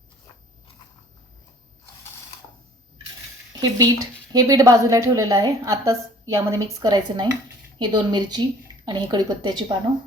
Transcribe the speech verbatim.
हे बीट हे बीट बाजूला ठेवलेलं आहे, आत्ताच यामध्ये मिक्स करायचं नाही. हे दोन मिरची आणि हे कढीपत्त्याची पानं